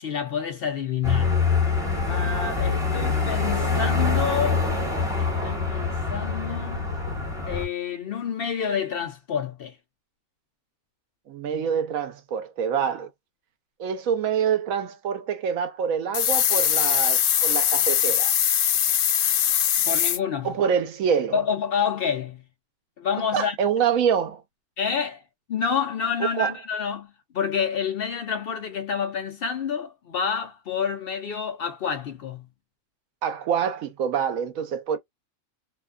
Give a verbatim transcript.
Si la puedes adivinar. Ah, estoy pensando, estoy pensando en un medio de transporte. Un medio de transporte, vale. ¿Es un medio de transporte que va por el agua o por la, por la carretera? Por ninguno. ¿O por el cielo? O, o, ok. Vamos a... ¿Es un avión? ¿Eh? No, no, no, no, no, no, no. Porque el medio de transporte que estaba pensando va por medio acuático. Acuático, vale. Entonces, por